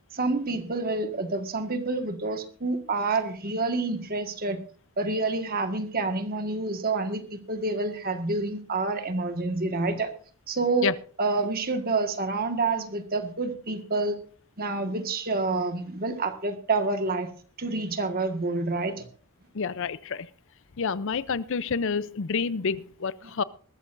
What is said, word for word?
Some people will the some people who those who are really interested or really having caring on you is the only people they will have during our emergency, right? So Yep. uh, we should uh, surround us with the good people now which um, will uplift our life to reach our goal, right? Yeah, right, right. Yeah, my conclusion is dream big, work hard.